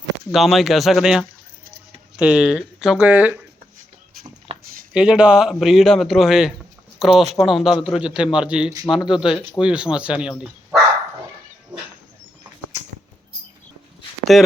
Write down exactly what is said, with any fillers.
ਗਾਵਾਂ ਹੀ ਕਹਿ ਸਕਦੇ ਹਾਂ। ਅਤੇ ਕਿਉਂਕਿ ਇਹ ਜਿਹੜਾ ਬਰੀਡ ਆ ਮਿੱਤਰੋ ਇਹ ਕਰੋਸਪਣ ਹੁੰਦਾ ਮਿੱਤਰੋ, ਜਿੱਥੇ ਮਰਜ਼ੀ ਮੰਨ ਦਿਓ ਤਾਂ ਕੋਈ ਵੀ ਸਮੱਸਿਆ ਨਹੀਂ ਆਉਂਦੀ।